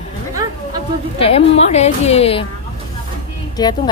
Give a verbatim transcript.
Kayak emoh deh gitu. Dia tuh nggak